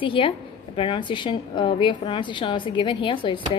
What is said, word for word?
See here, the pronunciation, uh, way of pronunciation also given here, so it's very